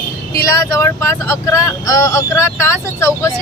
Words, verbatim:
तिला जवळपास अकरा अकरा तास चौकशी